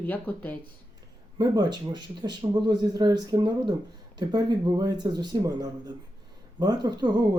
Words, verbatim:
як отець. Ми бачимо, що те, що було з ізраїльським народом, тепер відбувається з усіма народами. Багато хто говорить,